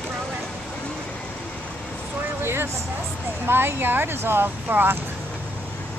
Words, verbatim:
Yes, my yard is all froth.